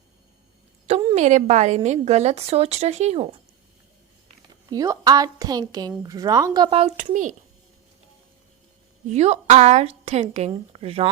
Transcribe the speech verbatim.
तुम मेरे बारे में गलत सोच रही हो। You are thinking wrong about me. You are thinking wrong